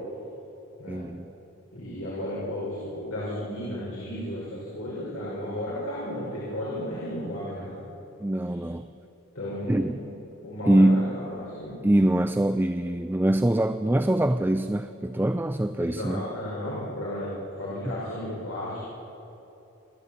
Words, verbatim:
Hum. E agora, igual gasolina, diesel, essas coisas, cara, uma hora acaba, o petróleo não é renovável. Não, não. Então, uma hora vai acabar. Assim. E não é só, e não é só usado, não é só usado para isso, né? Petróleo não é só para isso, não, né? Não, para fabricação de plástico.